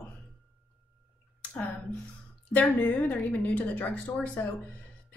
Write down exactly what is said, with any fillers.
Um, they're new. They're even new to the drugstore. So